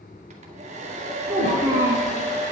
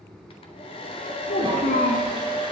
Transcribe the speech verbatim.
Hmm.